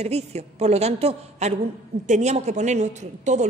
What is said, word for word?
servicio. Por lo tanto, algún, teníamos que poner nuestro, todo